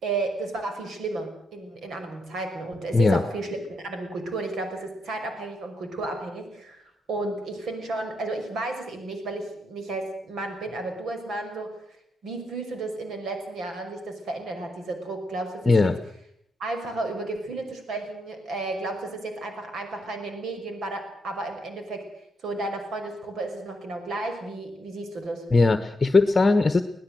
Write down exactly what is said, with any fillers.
äh, das war viel schlimmer in, in anderen Zeiten und es ja. ist auch viel schlimmer in anderen Kulturen. Ich glaube, das ist zeitabhängig und kulturabhängig. Und ich finde schon, also ich weiß es eben nicht, weil ich nicht als Mann bin, aber du als Mann so, wie fühlst du das in den letzten Jahren, sich das verändert hat, dieser Druck? Glaubst du, es ist ja. jetzt einfacher über Gefühle zu sprechen? Äh, glaubst du, es ist jetzt einfach einfacher in den Medien, aber im Endeffekt so in deiner Freundesgruppe ist es noch genau gleich? Wie, wie siehst du das? Ja, ich würde sagen, es ist